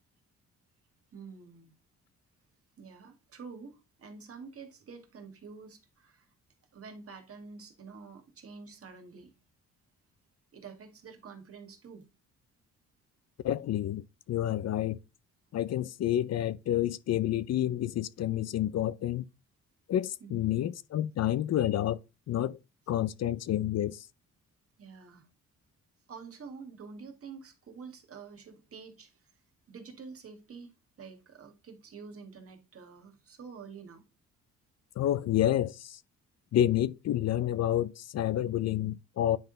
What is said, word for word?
Hmm. Yeah, true. And some kids get confused when patterns, you know, change suddenly. It affects their confidence too. Exactly, you are right. I can say that uh, stability in the system is important. It Mhm. needs some time to adopt, not constant changes. Yeah. Also, don't you think schools uh, should teach digital safety? Like uh, kids use internet uh, so early now. Oh, yes, they need to learn about cyberbullying or